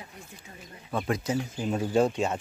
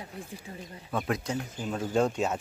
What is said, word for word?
वापरते ना रुक जाओ